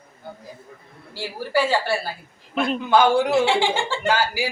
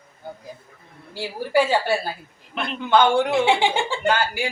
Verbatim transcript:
Okay. మీ ఊరి పేరు చెప్పలేదు నాకు. మా ఊరు